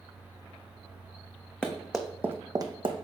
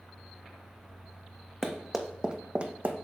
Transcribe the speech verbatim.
(no speech)